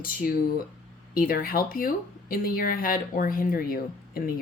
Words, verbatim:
to either help you in the year ahead or hinder you in the year